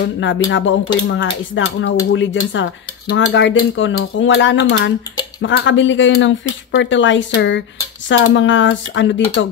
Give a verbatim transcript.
na binabaon ko yung mga isda kung nahuhuli dyan sa mga garden ko, no. Kung wala naman, makakabili kayo ng fish fertilizer sa mga ano dito,